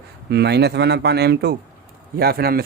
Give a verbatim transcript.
minus one upon M to, या फिर हम